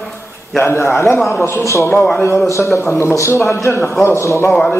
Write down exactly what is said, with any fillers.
يعني أعلمها الرسول صلى الله عليه وسلم أن مصيرها الجنة. قال صلى الله عليه